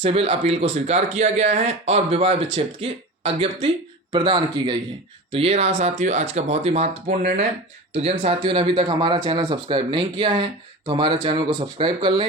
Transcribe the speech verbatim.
Civil appeal को स्वीकार किया गया है और विवाह विच्छेद की अज्ञप्ति प्रदान की गई है। तो ये रहा साथियों आज का बहुत ही महत्वपूर्ण निर्णय। तो जिन साथियों ने अभी तक हमारा चैनल सब्सक्राइब नहीं किया है तो हमारे चैनल को सब्सक्राइब कर लें